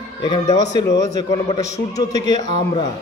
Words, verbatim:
এখানে দেওয়া ছিল যে কর্ণপাটটা সূর্য থেকে আমরা